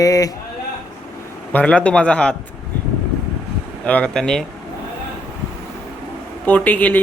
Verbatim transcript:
भरला तू माझा हात. बघा त्याने पोटी केली.